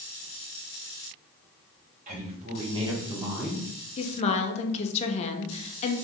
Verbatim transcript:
He smiled and kissed her hand, and